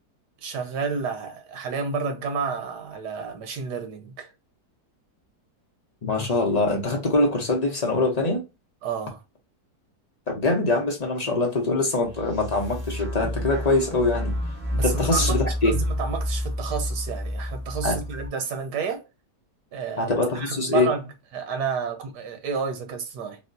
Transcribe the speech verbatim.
شغال حاليا بره الجامعة على ماشين ليرنينج. ما شاء الله، انت خدت كل الكورسات دي في سنه اولى وثانيه؟ اه. طب جامد يا عم، بسم الله ما شاء الله. انت بتقول لسه ما ما اتعمقتش وبتاع، انت كده كويس قوي يعني. انت بس ما التخصص تعمقتش بتاعك بس ايه؟ ما تعمقتش في التخصص، يعني احنا التخصص ه- بيبدأ السنة الجاية. آه، هتبقى احنا تخصص ايه؟ بنبرمج. آه، انا اي اي ذكاء اصطناعي.